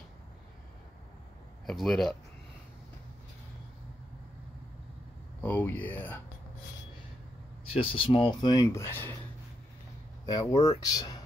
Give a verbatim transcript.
have lit up. Oh yeah. It's just a small thing, but that works.